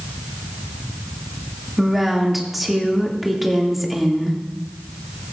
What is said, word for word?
Round two begins in